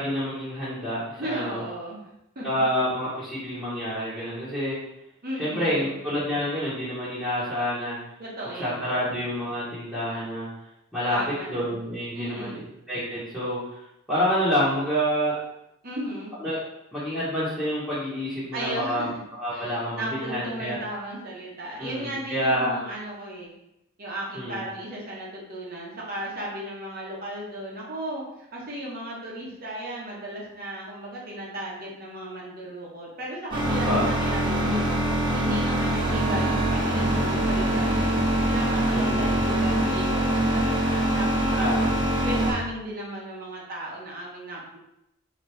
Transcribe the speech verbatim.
Lagi na maging handa sa ano, Oo. sa mga posibleng mangyari gano'n. Kasi siyempre Mm. tulad nga ng ngayon hindi naman inaasahan na Totoo 'yan. magsasarado yung mga tindahan na malapit Tama dun, naman, eh, hindi naman mm. expected. So, parang ano lang kumbaga Mhm. ano, maging advance na yung pag-iisip mo na Ayun. baka baka wala kang mabilhan Natuntong mo kaya yung tamang salita. Yun nga mm, din kaya yung ano ko, eh, yung aking Mm. parang isa sa natutunan. Saka sabi ng mga lokal dun, naku, kasi yung mga turista 'yan madalas na kumbaga tina-target ng mga mandurukot. Pero sa kanila Oo. naman sinabi ko din, hindi naman nag-iba yung pag-iisip ko sa'yo dahil napakaganda ng lugar dito sa Batangas. Tapos Oo. napaka-welcoming din naman ng mga tao na aming nap